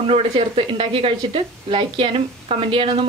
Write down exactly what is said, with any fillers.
ോട് ചേർത്ത് ഉണ്ടാക്കി കഴിച്ചിട്ട് ലൈക്ക് ചെയ്യാനും കമന്റ് ചെയ്യാനൊന്നും